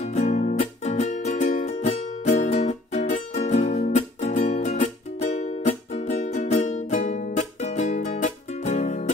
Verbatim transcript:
(no speech)